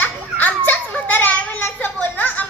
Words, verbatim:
आमच्याच म्हाताऱ्या आईवडिलांचं बोलणं